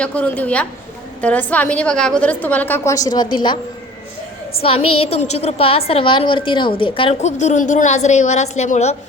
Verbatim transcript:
करून देऊया. तर स्वामीने बघा अगोदरच तुम्हाला काकू आशीर्वाद दिला. स्वामी तुमची कृपा सर्वांवरती राहू दे. कारण खूप दुरून दुरून आज रविवार असल्यामुळं